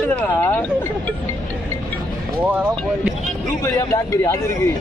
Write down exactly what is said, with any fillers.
ப்ளூபெரியா பிளாக்பெரியா அது இருக்கு.